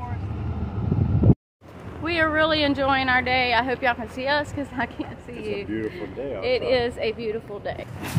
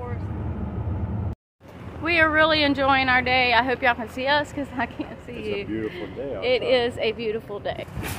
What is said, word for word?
We are really enjoying our day. I hope y'all can see us because I can't see you. It's a beautiful day outside. It is a beautiful day.